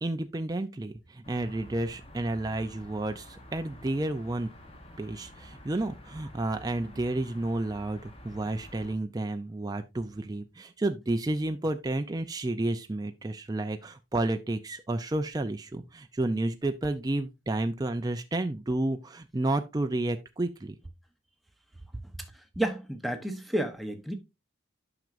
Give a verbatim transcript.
independently, and readers analyze words at their own pace, you know, uh, and there is no loud voice telling them what to believe. So this is important in serious matters like politics or social issue. So newspaper give time to understand, do not to react quickly. Yeah, that is fair. I agree.